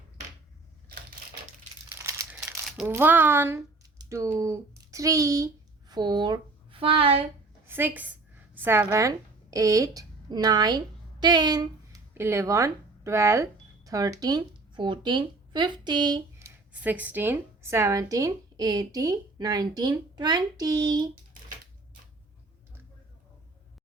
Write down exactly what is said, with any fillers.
One, two, three, four, five, six, seven, eight, nine, ten, eleven, twelve, thirteen, fourteen, fifteen, sixteen, seventeen, eighteen, nineteen, twenty.